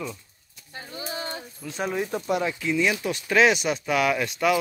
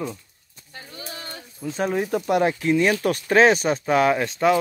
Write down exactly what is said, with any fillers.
Saludos. Un saludito para quinientos tres hasta Estados